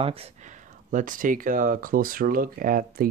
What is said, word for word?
Let's take a closer look at the